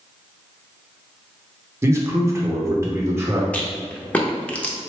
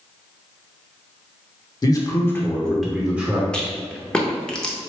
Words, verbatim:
These proved however to be the trap.